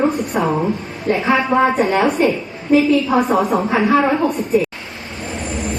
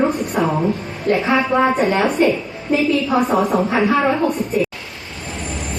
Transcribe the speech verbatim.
สิบสองและคาดว่าจะแล้วเสร็จในปีพ.ศ. สองพันห้าร้อยหกสิบเจ็ด